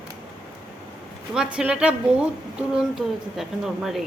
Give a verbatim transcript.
তোমার ছেলেটা বহুত দুরন্ত হয়েছে, দেখেন ওর মা রেগে